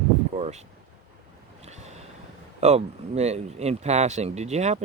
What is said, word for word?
of course. Oh, in passing, did you happen